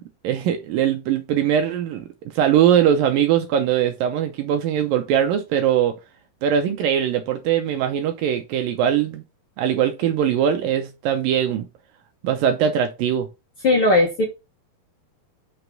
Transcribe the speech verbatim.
Eh, el, el primer saludo de los amigos cuando estamos en kickboxing es golpearnos, pero, pero es increíble. El deporte me imagino que, que el igual, al igual que el voleibol, es también bastante atractivo. Sí, lo es, sí.